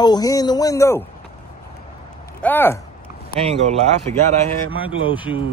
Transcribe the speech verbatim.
Oh, he in the window. Ah. I ain't gonna lie, I forgot I had my glow shoes.